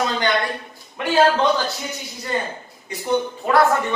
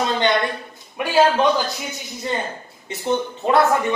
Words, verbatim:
समझ में आ गई? बड़ी यार बहुत अच्छी अच्छी चीजें हैं, इसको थोड़ा सा